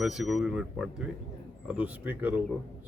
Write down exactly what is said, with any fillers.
M L ಸಿಗಳು invite ಮಾಡ್ತೀವಿ. ಅದು speaker ಅವರು